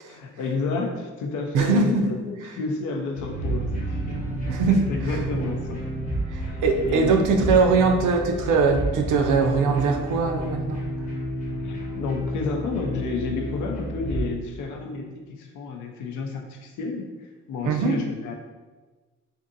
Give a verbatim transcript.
Exact, tout à fait, je aussi à bien te retrouver aussi. C'est exactement ça. Et, et donc tu te réorientes, tu te, tu te réorientes vers quoi alors, maintenant? Donc présentement, donc, j'ai j'ai découvert un peu les différents métiers qui se font en intelligence artificielle. Moi aussi, je Mhm. me